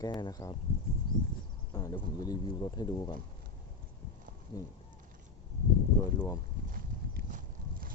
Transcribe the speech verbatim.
แก้นะครับอ่าเดี๋ยวผมจะรีวิวรถให้ดูก่อนนี่โดยรวม